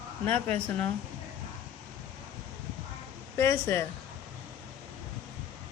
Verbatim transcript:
என்ன பேசணும்? பேசு.